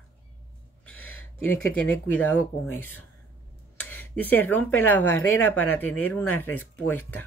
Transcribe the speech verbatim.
Tienes que tener cuidado con eso. Dice, rompe la barrera para tener una respuesta.